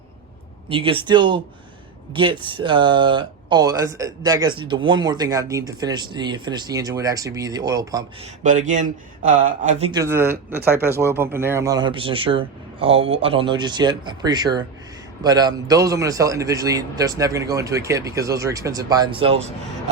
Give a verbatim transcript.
You can still get, uh, oh, as, I guess the one more thing I need to finish the finish the engine would actually be the oil pump. But again, uh, I think there's a the Type S oil pump in there. I'm not one hundred percent sure. I'll, I don't know just yet. I'm pretty sure. But um, those I'm going to sell individually. They're never going to go into a kit because those are expensive by themselves.